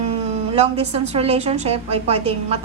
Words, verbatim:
long distance relationship ay pwedeng